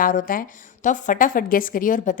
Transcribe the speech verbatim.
तैयार होता है। तो आप फटाफट गेस करिए और बताइए।